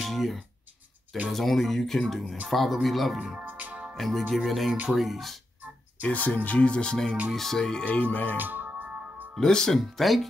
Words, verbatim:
year that is only you can do. And Father, we love you and we give your name praise. It's in Jesus' name we say amen. Listen, thank